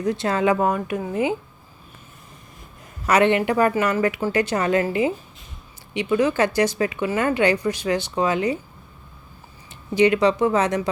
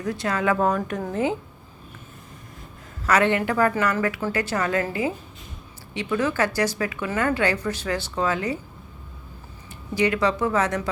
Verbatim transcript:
ఇది చాలా బాగుంటుంది. అరగంట పాటు నానబెట్టుకుంటే చాలండి. ఇప్పుడు కట్ చేసి పెట్టుకున్న డ్రై ఫ్రూట్స్ వేసుకోవాలి. జీడిపప్పు, బాదం పప్పు